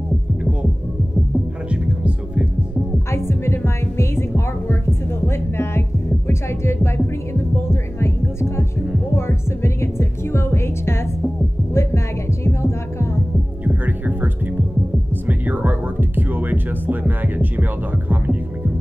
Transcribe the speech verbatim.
Nicole, how did you become so famous? I submitted my amazing artwork to the Lit Mag, which I did by putting it in the folder in my English classroom or submitting it to Q O H S litmag at gmail dot com. You heard it here first, people. Submit your artwork to Q O H S litmag at gmail dot com and you can become